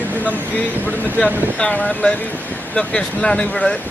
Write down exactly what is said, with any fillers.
നമുക്ക് ഇവിടെ നിന്നിട്ട് അങ്ങോട്ട് കാണാനുള്ള ഒരു ലൊക്കേഷനിലാണ് ഇവിടെ